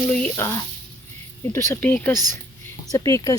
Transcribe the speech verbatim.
luya dito sa pikas sa pikas